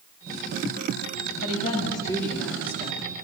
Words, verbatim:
Have you done this duty, Master?